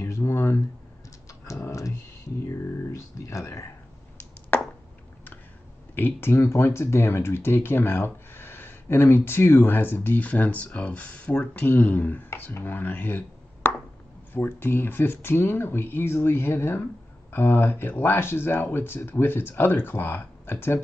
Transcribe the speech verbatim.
Here's one. Uh, here's the other. eighteen points of damage. We take him out. Enemy two has a defense of fourteen. So we want to hit fourteen, fifteen. We easily hit him. Uh, it lashes out with, with its other claw, attempting